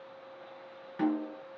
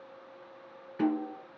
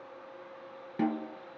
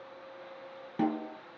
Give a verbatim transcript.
(no speech)